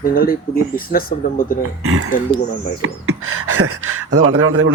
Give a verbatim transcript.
നിങ്ങളുടെ ഈ പുതിയ ബിസിനസ് സംരംഭത്തിന് എന്ത് ഗുണം ഉണ്ടായിട്ടുള്ളത്? അത് വളരെ വളരെ